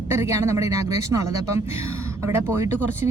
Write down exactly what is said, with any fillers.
എട്ടരയ്ക്കാണ് നമ്മുടെ ഇനാഗ്രേഷൻ ഉള്ളത്. അപ്പം അവിടെ പോയിട്ട് കുറച്ച്